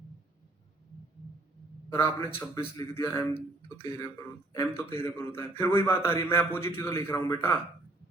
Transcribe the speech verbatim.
पर आपने छब्बीस लिख दिया, एम तो तेरह पर एम तो तेरह पर होता है। फिर वही बात आ रही है, मैं अपोजिट ही तो लिख रहा हूँ बेटा।